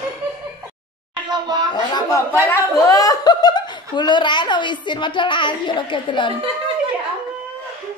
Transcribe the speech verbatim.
Ora apa-apa lah, Bu. Bulur ae to wisin padahal ayu lho kedelon.